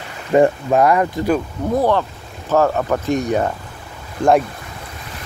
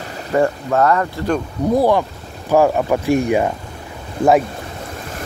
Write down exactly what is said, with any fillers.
but, but I have to do more part of Patilla, like